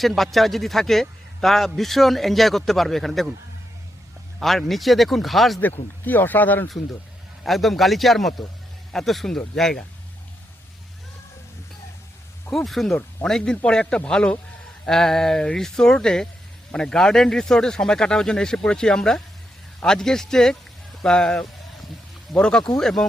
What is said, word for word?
বাচ্চারা যদি থাকে তা ভীষণ এনজয় করতে পারবে এখানে। দেখুন, আর নিচে দেখুন ঘাস, দেখুন কি অসাধারণ সুন্দর, একদম গালিচার মতো, এত সুন্দর জায়গা, খুব সুন্দর। অনেক দিন পরে একটা ভালো রিসোর্টে, মানে গার্ডেন রিসোর্টে সময় কাটানোর জন্য এসে পড়েছি আমরা। আজকে এসছে বড় কাকু এবং